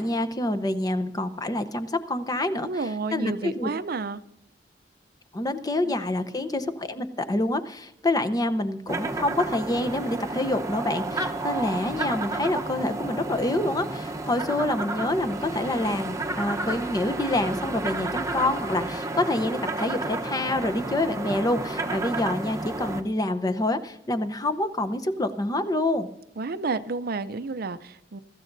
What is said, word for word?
nha, khi mà mình về nhà mình còn phải là chăm sóc con cái nữa, Đúng rồi, nên là nhiều cái việc việc quá mà. dẫn đến kéo dài là khiến cho sức khỏe mình tệ luôn á. Với lại nha, mình cũng không có thời gian để mình đi tập thể dục nữa bạn, nên là á nha, mình thấy là cơ thể của mình rất là yếu luôn á. Hồi xưa là mình nhớ là mình có thể là làm, ờ, kiểu, kiểu, đi làm xong rồi về nhà chăm con, hoặc là có thời gian đi tập thể dục thể thao rồi đi chơi với bạn bè luôn. Mà bây giờ nha, chỉ cần mình đi làm về thôi á, là mình hông có còn miếng sức lực nào hết luôn. Quá mệt luôn mà, kiểu như là, ừm